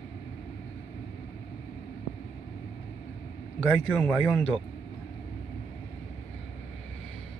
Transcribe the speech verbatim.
外気温はよんど。